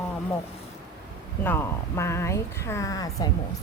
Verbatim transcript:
หมกหน่อไม้ค่ะใส่หมู